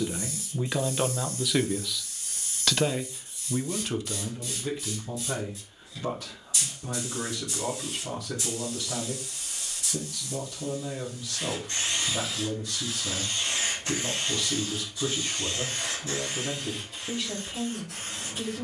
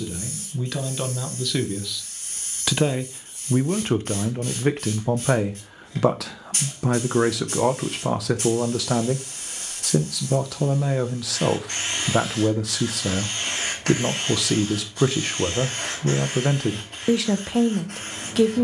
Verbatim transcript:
Today we dined on Mount Vesuvius. Today we were to have dined on its victim Pompeii, but by the grace of God, which passeth all understanding, since Bartolomeo himself, that weather soothsayer, did not foresee this British weather, we are prevented. You shall payment. Give me